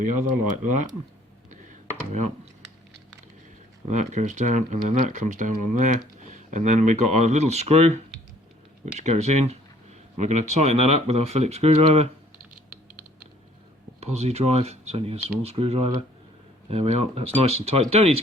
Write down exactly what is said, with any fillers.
the other like that. There we are. And that goes down, and then that comes down on there, and then we've got our little screw which goes in, and we're going to tighten that up with our Phillips screwdriver, or Posi drive. It's only a small screwdriver. There we are. That's nice and tight. Don't need to